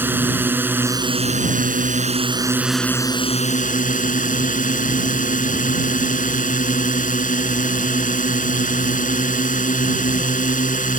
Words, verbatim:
(no speech)